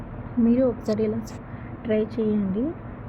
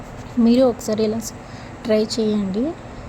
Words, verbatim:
మీరు ఒకసారి ఇలా ట్రై చేయండి.